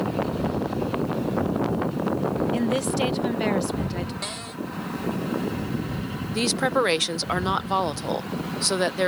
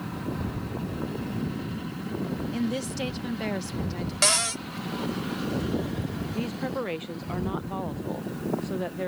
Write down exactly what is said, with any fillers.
In this state of embarrassment, I do. These preparations are not volatile, so that there